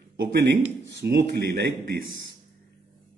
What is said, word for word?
opening smoothly like this.